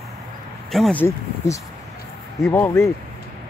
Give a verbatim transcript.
Come on, Z. He's, he won't leave.